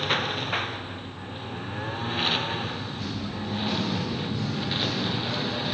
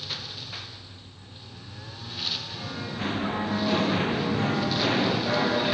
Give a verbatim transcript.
(no speech)